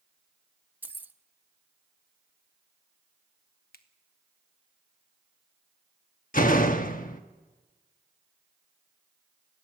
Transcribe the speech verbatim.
(no speech)